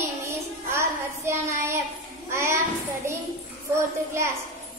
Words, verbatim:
name is R. Harsya Nayak. I am studying fourth class.